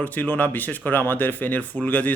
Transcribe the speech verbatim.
ছিল না, বিশেষ করে আমাদের ফেনীর ফুলগাজী